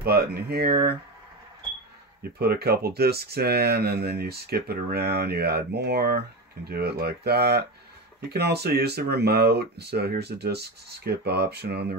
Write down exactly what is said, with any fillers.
button here. You put a couple discs in and then you skip it around, you add more. You can do it like that. You can also use the remote. So here's the disc skip option on the